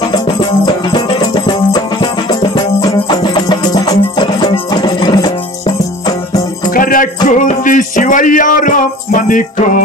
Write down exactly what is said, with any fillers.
Karakundi Shivayaro Maniko